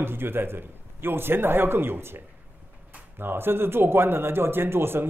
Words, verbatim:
问题就在这里，有钱的还要更有钱，啊，甚至做官的呢就要兼做生